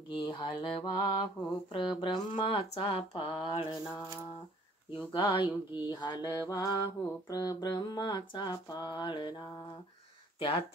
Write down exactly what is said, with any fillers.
गे हलवा हो प्रब्रह्माचा पाळणा, युगायुगी हलवा हो प्रब्रह्माचा पाळणा, त्यात